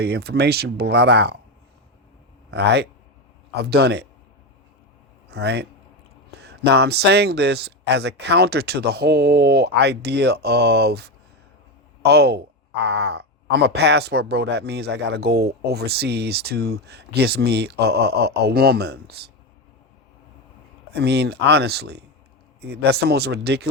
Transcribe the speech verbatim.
the information blot out. All right. I've done it. All right. Now, I'm saying this as a counter to the whole idea of, oh, uh, I'm a passport bro. That means I got to go overseas to get me a, a, a woman's. I mean, honestly, that's the most ridiculous.